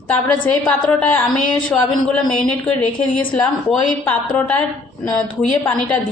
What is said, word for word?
তারপরে যেই পাত্রটায় আমি সয়াবিনগুলো ম্যারিনেট করে রেখে দিয়েছিলাম ওই পাত্রটায় ধুয়ে পানিটা